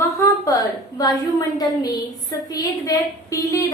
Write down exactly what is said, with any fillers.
वहाँ पर वायुमंडल में सफेद व पीले